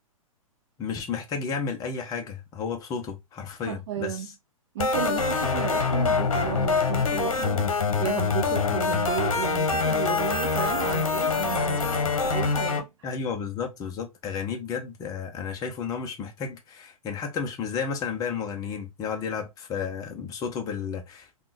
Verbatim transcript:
مش محتاج يعمل اي حاجة، هو بصوته حرفيا حرفيا. بس. ممكن الناس اصلا يعرفوها من البيت، اللي هو الناس ممكن مثلا يهجسوا يهجسوا يعني شوف الاغنيه كلامها عن ايه، عن اي حاجه. ايوه بالظبط بالظبط، اغانيه بجد آه، انا شايفه ان هو مش محتاج، يعني حتى مش مش زي مثلا باقي المغنيين يقعد يلعب في بصوته